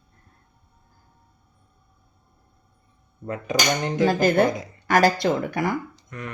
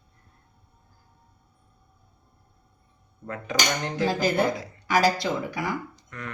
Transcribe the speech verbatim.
Butter ബണ്ണിന്റെ അടച്ചു കൊടുക്കണം.